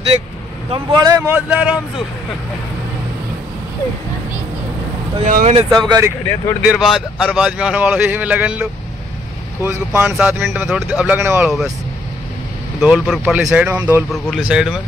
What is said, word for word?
देख तुम बड़े मौज ला रामसू। तो यहाँ मैंने सब गाड़ी खड़ी है। थोड़ी देर बाद अरबाज में आने वाला यही में लगन लो खूब को पाँच सात मिनट में थोड़ी अब लगने वाला हो बस। धौलपुर परली साइड में हम धौलपुर कुरली साइड में